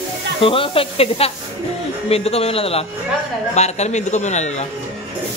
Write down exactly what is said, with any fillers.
मेंदू कमी मिळाला तुला बारकाला मेंदू कमी मिळाला